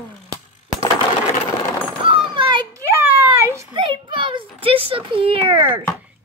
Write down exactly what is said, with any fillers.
Oh my gosh! They both disappeared!